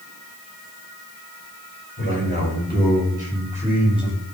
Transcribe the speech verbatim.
But I now indulge in dreams of